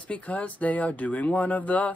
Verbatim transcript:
because they are doing one of the